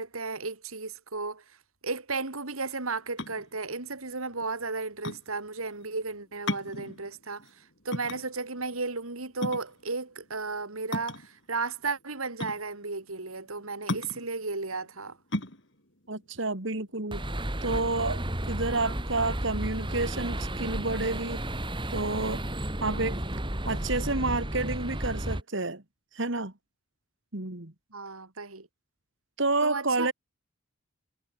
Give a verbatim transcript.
करते हैं एक चीज़ को, एक पेन को भी कैसे मार्केट करते हैं, इन सब चीज़ों में बहुत ज़्यादा इंटरेस्ट था। मुझे एमबीए करने में बहुत ज़्यादा इंटरेस्ट था, तो मैंने सोचा कि मैं ये लूँगी तो एक आ, मेरा रास्ता भी बन जाएगा एमबीए के लिए, तो मैंने इसलिए ये लिया था। अच्छा, बिल्कुल। तो इधर आपका कम्युनिकेशन स्किल बढ़ेगी, तो आप एक अच्छे से मार्केटिंग भी कर सकते हैं, है ना। हम्म हाँ वही तो तो अच्छा कॉलेज